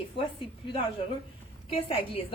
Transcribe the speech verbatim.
Des fois, c'est plus dangereux que ça glisse.